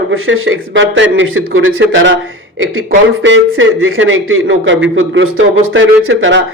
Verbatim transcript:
সর্বশেষ এক্স বার্তায় নিশ্চিত করেছে তারা একটি কল পেয়েছে যেখানে একটি নৌকা বিপদগ্রস্ত অবস্থায় রয়েছে। তারা